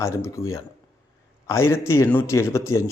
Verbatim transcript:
ആരംഭിക്കുകയാണ്. ആയിരത്തി എണ്ണൂറ്റി എഴുപത്തി അഞ്ച്